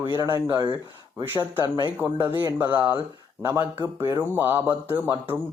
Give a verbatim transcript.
உயிரினங்கள் விஷத்தன்மை கொண்டது என்பதால் நமக்கு பெரும் ஆபத்து மற்றும்